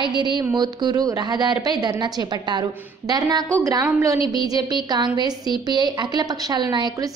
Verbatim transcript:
రాయగిరి మోత్కూరు రహదారిపై ధర్నా చేపట్టారు. ధర్నాకు గ్రామంలోని బీజేపీ, కాంగ్రెస్, సిపిఐ అఖిలపక్షాల నాయకులు